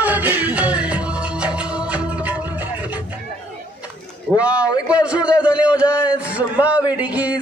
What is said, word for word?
वाह, एक बार जोरदार तालियां हो जाए माँ बेटी की।